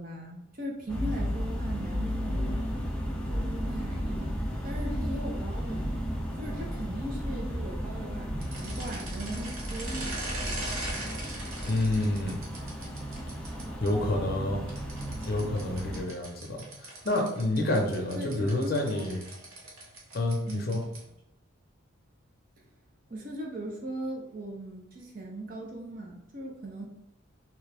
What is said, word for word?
吧，就是平均来说的话，男生的话都还，但是他也有高的，就是他肯定是有高的吧，不然能多一点。嗯，有可能，有可能是这个样子的。那你感觉呢？就比如说在你，嗯，你说。我说就比如说我之前高中嘛，就是可能